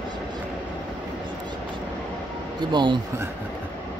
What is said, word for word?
Que bom.